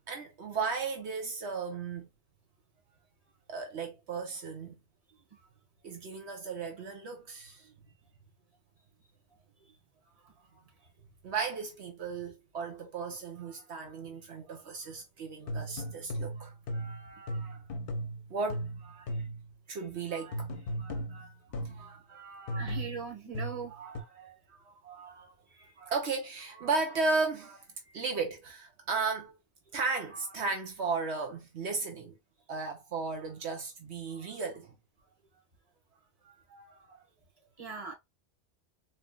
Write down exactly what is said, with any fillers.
And why this um, uh, like person is giving us the regular looks? Why this people or the person who's standing in front of us is giving us this look? What should we like? I don't know. Okay, but um, leave it. Um, thanks, thanks for um listening. Uh, for just be real. Yeah,